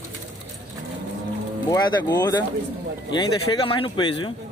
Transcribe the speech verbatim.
Boiada gorda. E ainda chega mais no peso, viu?